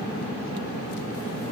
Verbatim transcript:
(no speech)